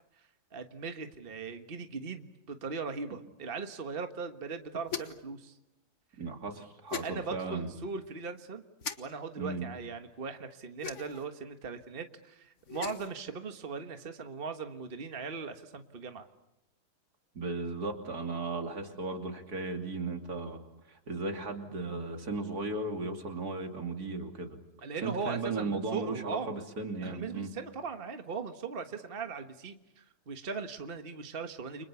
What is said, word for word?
ادمغه الجيل الجديد بطريقه رهيبه. العيال الصغيره بدات بتعرف تعمل فلوس. حصل حصل انا بدخل سوق الفريلانسر وانا اهو دلوقتي يعني واحنا في سننا ده اللي هو سن الثلاثينات، معظم الشباب الصغيرين اساسا ومعظم المديرين عيال اساسا في جامعه. بالظبط، انا لاحظت برضه الحكايه دي، ان انت ازاي حد سنه صغير ويوصل ان هو يبقى مدير وكده، لانه هو اساسا الموضوع ملوش علاقه بالسن يعني. مش بالسن طبعا، عارف هو من صغره اساسا قاعد على البي سي ويشتغل الشغلانه دي ويشتغل الشغلانه دي